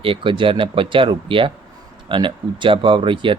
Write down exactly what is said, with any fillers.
એક હજાર ને પચાસ રૂપિया અને ऊंचा भाव रह्या